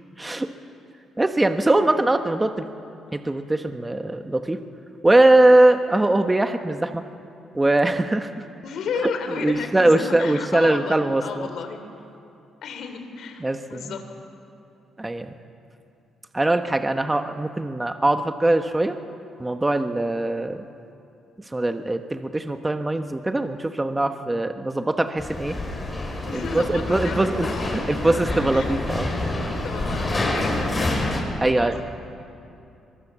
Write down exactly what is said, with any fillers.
بس يعني بس هو عامة اه موضوع التليبورتيشن لطيف، واهو اهو بيحك من الزحمه و والشلل بتاع المواصلات. بس بالظبط. ايوه انا اقول لك حاجه، انا ه... ممكن اقعد افكر شويه في موضوع ال اسمه ده التليبورتيشن والتايم لاينز وكده، ونشوف لو نعرف نظبطها بحيث ان ايه البروسيس تبقى لطيفه. ايوه